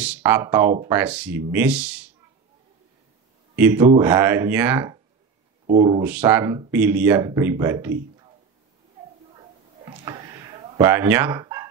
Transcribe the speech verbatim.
atau pesimis itu hanya urusan pilihan pribadi. Banyak